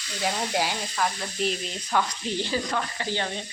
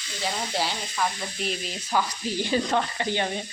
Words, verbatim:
এটার মধ্যে দেয় না শাক দিয়ে সস দিয়ে তরকারি হবে।